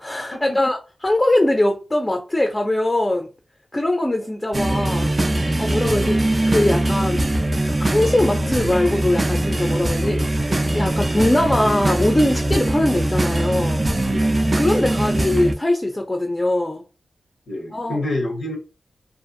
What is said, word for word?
약간 한국인들이 없던 마트에 가면 그런 거는 진짜 막, 아, 뭐라고 해야 되지? 그 약간 한식 마트 말고도 약간 진짜 뭐라고 해야 되지? 약간 동남아 모든 식재료 파는 데 있잖아요. 그런 데 가야지 살 수 있었거든요. 예. 아, 근데 여기는